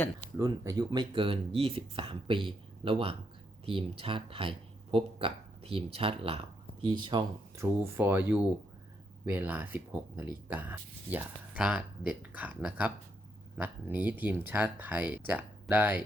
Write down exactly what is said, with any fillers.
รุ่นอายุไม่เกินยี่สิบสามปีระหว่างทีมชาติไทยพบกับทีมชาติลาวที่ช่อง True for You เวลา สิบหกนาฬิกา อย่าพลาดเด็ดขาดนะครับนัดนี้ทีมชาติไทยจะได้